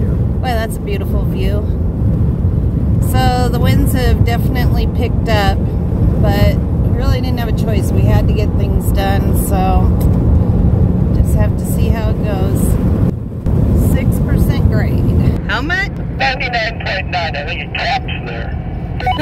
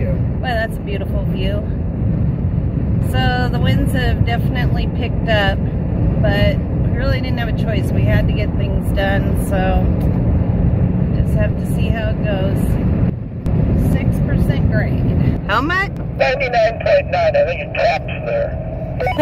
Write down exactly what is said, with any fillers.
Boy, that's a beautiful view. So the winds have definitely picked up, but we really didn't have a choice. We had to get things done, so just have to see how it goes. six percent grade. How much? ninety-nine point nine, I think it caps there.